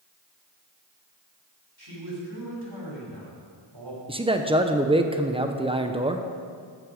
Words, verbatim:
She withdrew entirely now. All You see that judge in a wig coming out of the iron door?